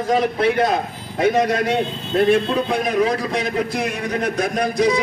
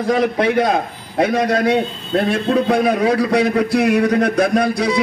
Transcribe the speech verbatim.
సంవత్సరాలకు పైగా అయినా కానీ మేము ఎప్పుడు పైన రోడ్ల పైనకి వచ్చి ఈ విధంగా ధర్నాలు చేసి